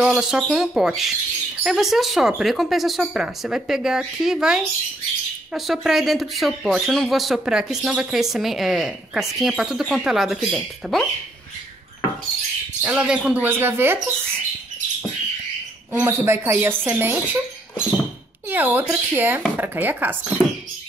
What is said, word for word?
ela só com um pote. Aí você assopra, aí compensa assoprar. Você vai pegar aqui e vai assoprar aí dentro do seu pote. Eu não vou assoprar aqui, senão vai cair semente, é, casquinha pra tudo quanto é lado aqui dentro, tá bom? Ela vem com duas gavetas. Uma que vai cair a semente e a outra que é pra cair a casca.